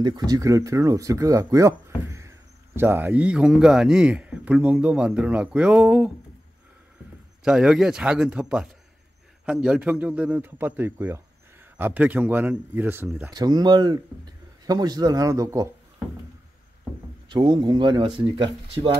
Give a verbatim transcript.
근데 굳이 그럴 필요는 없을 것 같고요. 자, 이 공간이 불멍도 만들어 놨고요. 자, 여기에 작은 텃밭 한 십 평 정도 되는 텃밭도 있고요. 앞에 경관은 이렇습니다. 정말 혐오시설 하나도 없고 좋은 공간에 왔으니까 집 안